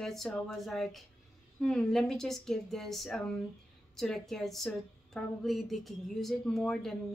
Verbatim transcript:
So I was like, hmm, let me just give this um to the kids, so probably they can use it more than